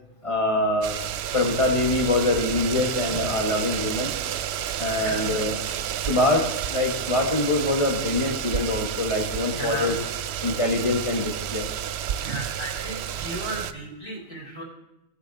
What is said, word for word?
Uh, Pravita Devi was a religious and a loving woman, and uh, Subhash, like Subhash Chandra Bose was a brilliant student also, like known for Yeah, his intelligence and discipline. yeah, and you are deeply influenced